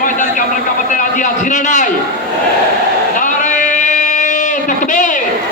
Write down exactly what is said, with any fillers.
শয়তানকে আমরা কাঁপাতে রাজি আছি না নাই? নারে তাকবীর।